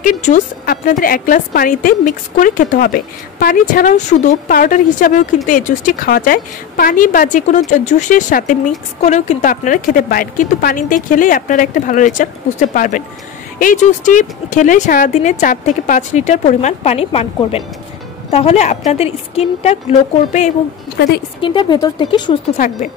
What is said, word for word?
Juice আপনাদের এক glass পানিতে মিক্স করে খেতে হবে। পানি ছাড়াও শুধু পাউডার হিসাবেও কিন্তু এই জুসটি খাওয়া যায়। পানি বা যে কোনো জুসের সাথে মিক্স করেও কিন্তু আপনারা খেতে পারেন, কিন্তু পানি দিয়ে খেলেই আপনারা একটা ভালো রেজাল্ট বুঝতে পারবেন। এই জুসটি খেলে সারাদিনে চার থেকে পাঁচ লিটার পরিমাণ পানি পান করবেন, তাহলে আপনাদের স্কিনটা গ্লো করবে এবং আপনাদের স্কিনটা ভেতর থেকে সুস্থ থাকবে।